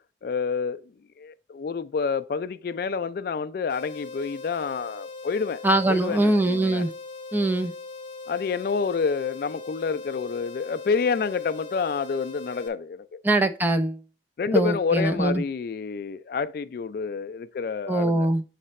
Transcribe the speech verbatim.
அ எ ஒரு ப பகுதிக்கு மேல வந்து நான் வந்து அடங்கி போய் தான் போயிடுவேன் ஆகணும். போயிடுவேன்னு ம், ம், வச்சுக்கங்களேன். ம். அது என்னவோ ஒரு நமக்குள்ள இருக்கிற ஒரு இது. பெரிய அண்ணங்கிட்ட மட்டும் அது வந்து நடக்காது எனக்கு. நடக்காது. ரெண்டு பேரும் ஒரே ஓகேங்க. ம். மாரி ஆட்டிட்யூடு இருக்கிற ஓ! ஆளுங்க.